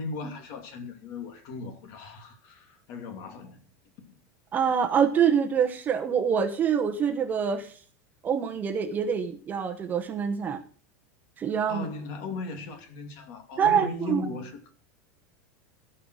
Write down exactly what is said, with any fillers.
英国还需要签证，因为我是中国护照，还是比较麻烦的。啊啊，对对对，是我我去我去这个是欧盟也得也得要这个申根签，是一样哦，的。你来欧盟也需要申根签吗？哦，因为英国是